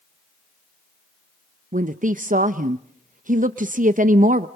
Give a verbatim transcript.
When the thief saw him, he looked to see if any more